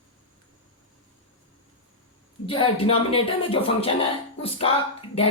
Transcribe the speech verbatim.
जो है डिनोमिनेटर में जो फंक्शन है उसका